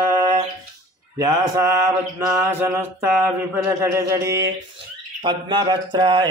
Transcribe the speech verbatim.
Vyasa पद्मासनस्था विपुलतडितडी पद्मभद्रा